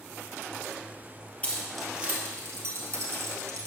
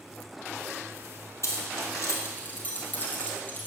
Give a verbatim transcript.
(no speech)